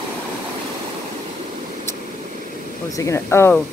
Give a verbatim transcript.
What was he gonna, oh.